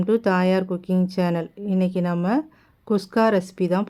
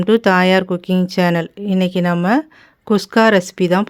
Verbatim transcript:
To தாயார் cooking channel. இன்றைக்கி நம்ம குஸ்கா ரெசிபி தான்